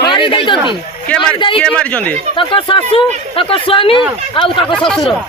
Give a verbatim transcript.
मारी दैछन्ती के मारी के मारी छन्ती तक सासू तक स्वामी आ तक ससुर